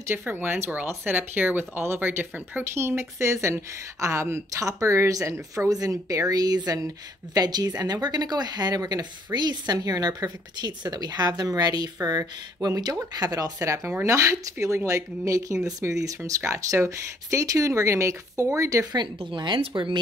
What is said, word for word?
different ones. We're all set up here with all of our different protein mixes and um, toppers and frozen berries and veggies. And then we're going to go ahead and we're going to freeze some here in our Perfect Petite so that we have them ready for when we don't have it all set up and we're not feeling like making the smoothies from scratch. So stay tuned. We're going to make four different blends. We're making